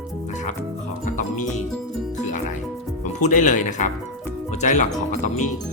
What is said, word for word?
นะครับของอะตอมมี่คืออะไรผมพูดได้เลยนะครับหัวใจหลักของอะตอมมี่